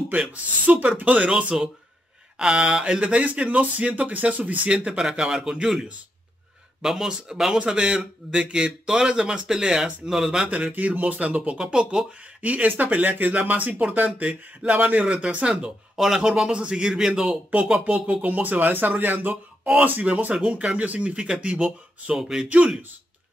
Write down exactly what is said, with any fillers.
súper, súper poderoso. Uh, el detalle es que no siento que sea suficiente para acabar con Julius. Vamos, vamos a ver de que todas las demás peleas nos las van a tener que ir mostrando poco a poco. Y esta pelea, que es la más importante, la van a ir retrasando. O a lo mejor vamos a seguir viendo poco a poco cómo se va desarrollando. O si vemos algún cambio significativo sobre Julius.